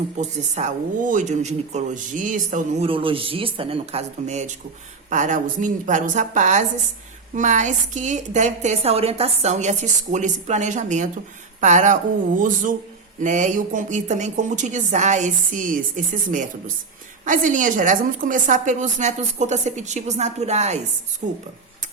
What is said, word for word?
um posto de saúde, um ginecologista, ou um urologista, né, no caso do médico, para os, para os rapazes, mas que deve ter essa orientação e essa escolha, esse planejamento para o uso, né, e, o, e também como utilizar esses, esses métodos. Mas, em linhas gerais, vamos começar pelos métodos contraceptivos naturais, desculpa,